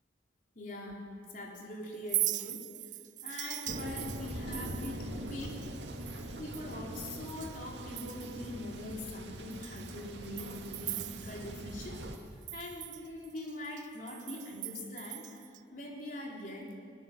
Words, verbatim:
Yeah, it's absolutely agree. And while we have been cooking, we could also talk about the moment something hasn't made the difficult decision, and mm, we might not be understand when we are young.